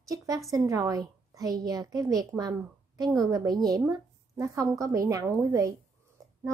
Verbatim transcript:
chích vaccine rồi thì cái việc mà cái người mà bị nhiễm á, nó không có bị nặng quý vị. Nó